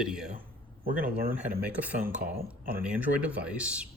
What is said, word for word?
video, we're going to learn how to make a phone call on an Android device